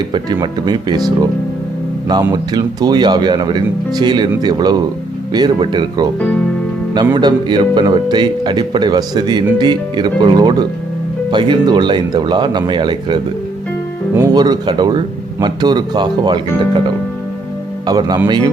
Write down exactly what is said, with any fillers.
பற்றி மட்டுமே பேசுகிறோம். நாம் முற்றிலும் தூய் ஆவியானவரின் செயலிருந்து எவ்வளவு வேறுபட்டிருக்கிறோம். நம்மிடம் இருப்பனவற்றை அடிப்படை வசதியின்றி இருப்பவர்களோடு பகிர்ந்து கொள்ள இந்த விழா நம்மை அழைக்கிறது. மூவொரு கடவுள் மற்றொருக்காக வாழ்கின்ற கடவுள். அவர் நம்மையும்